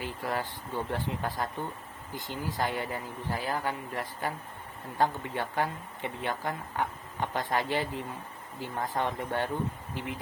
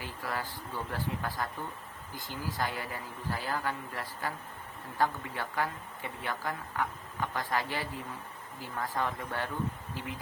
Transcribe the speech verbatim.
Di kelas dua belas M I P A satu, di sini saya dan ibu saya akan menjelaskan tentang kebijakan kebijakan apa saja di di masa Orde Baru di bidang